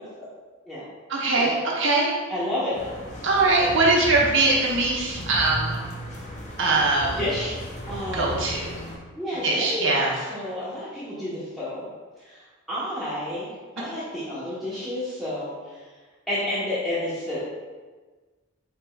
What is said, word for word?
Yeah. Okay, okay. All right. What is your Vietnamese, um, um, Dish? Um, go-to yeah, dish? Yeah. Vietnamese, so a lot of people do the pho. I I like the other dishes, so and and the and it's the